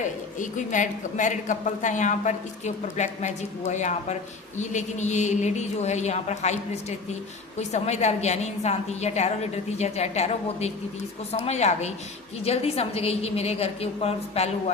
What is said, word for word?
ये कोई married married couple था यहाँ पर, इसके ऊपर ब्लैक मैजिक हुआ यहाँ पर ये। लेकिन ये लेडी जो है यहाँ पर हाई प्रिस्टेस थी, कोई समझदार ज्ञानी इंसान थी या टैरो रीडर थी या टैरो बहुत देखती थी। इसको समझ आ गई कि जल्दी समझ गई कि मेरे घर के ऊपर स्पेल हुआ